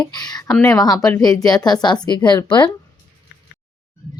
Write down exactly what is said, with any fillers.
हमने वहाँ पर भेज दिया था सास के घर पर।